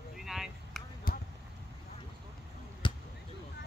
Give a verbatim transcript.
three nine.